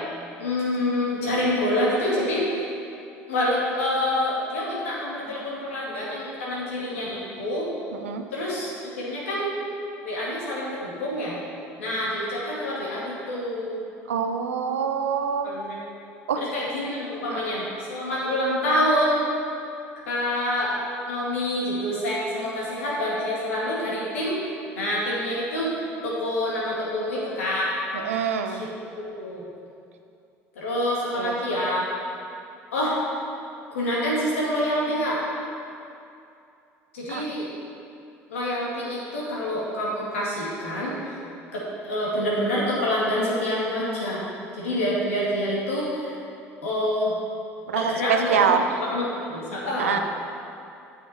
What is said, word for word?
Mmm, jaring bola gitu jadi wala eee, dia minta nomor telepon pelanggan yang kanan kirinya itu, Mhm. terus akhirnya kan WA-nya saling terhubung ya. Nah diucapkan lewat WA gitu. Oh. Oh. Terus kayak gini umpamanya, "Selamat ulang tahun Kak Noni," gitu, "seng semoga sehat, bahagia selalu dari tim" nah timnya itu toko nama toko kuwi tuh, Kak, Mhm. gitu. Terus apalagi Oh. ya? Oh, gunakan sistem loyalty, Kak. A Jadi loyalty itu kalau kamu kasihkan ket eee, bener-bener ke pelanggan setiamu aja. Jadi biar biar dia itu, oh, Merasa tergerak untuk spesial. tetap kamu terus, heeh. Heeh.